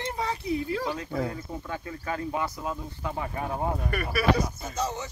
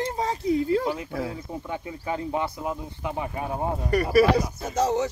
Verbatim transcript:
carimbar aqui, viu? Falei pra é. ele comprar aquele carimbaço lá dos Tabajara lá. Da, da, da, da, da hoje.